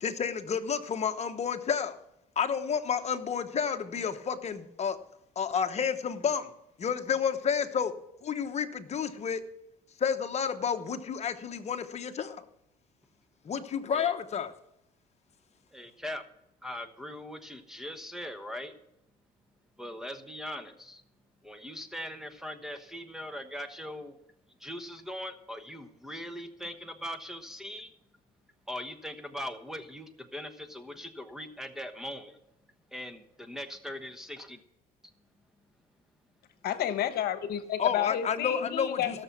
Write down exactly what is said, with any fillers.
This ain't a good look for my unborn child. I don't want my unborn child to be a fucking uh, a, a handsome bum. You understand what I'm saying? So who you reproduce with says a lot about what you actually wanted for your child. What you prioritize. Hey, Cap, I agree with what you just said, right? But let's be honest. When you standing in front of that female that got your juices going, are you really thinking about your seed? Or are you thinking about what you, the benefits of what you could reap at that moment in the next thirty to sixty? I think Mecca really think oh, about I, his I know, I know what you.